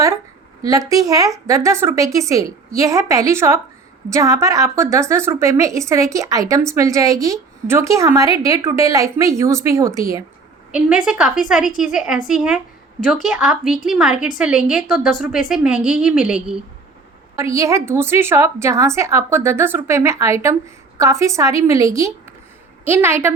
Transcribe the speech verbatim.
पर लगती है दस दस रुपये की सेल। यह है पहली शॉप जहां पर आपको दस दस रुपये में इस तरह की आइटम्स मिल जाएगी जो कि हमारे डे टू डे लाइफ में यूज़ भी होती है। इनमें से काफ़ी सारी चीज़ें ऐसी हैं जो कि आप वीकली मार्केट से लेंगे तो दस रुपये से महंगी ही मिलेगी। और यह है दूसरी शॉप जहां से आपको दस दस रुपये में आइटम काफ़ी सारी मिलेगी। इन आइटम